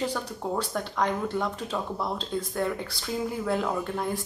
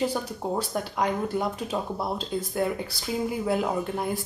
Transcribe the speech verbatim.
of the course that I would love to talk about is their extremely well organized